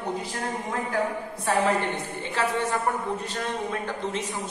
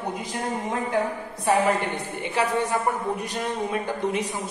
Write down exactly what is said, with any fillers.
position आणि momentum simultaneously, एकाच वेळेस आपण पोझिशन आणि मोमेंटम दोन्ही सांगू